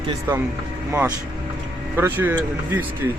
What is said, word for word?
Якийсь там Маш. Коротше, львівський